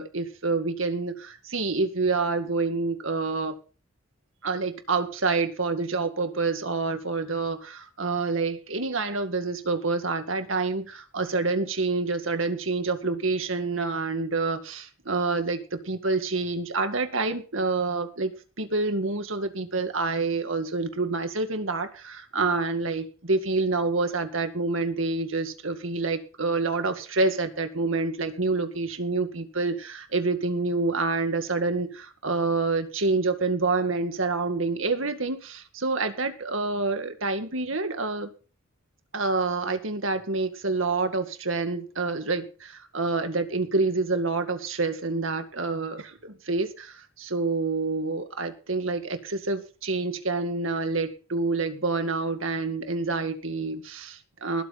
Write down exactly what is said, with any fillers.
if uh, we can see if we are going uh, uh, like outside for the job purpose or for the uh, like any kind of business purpose. At that time a sudden change, a sudden change of location, and uh, uh, like the people change at that time, uh, like people, most of the people, I also include myself in that, and like they feel nervous at that moment. They just uh, feel like a lot of stress at that moment, like new location, new people, everything new, and a sudden uh, change of environment, surrounding everything. So at that uh, time period, uh, uh, I think that makes a lot of strength, uh, like uh, that increases a lot of stress in that uh, phase. So I think like excessive change can uh, lead to like burnout and anxiety. Uh,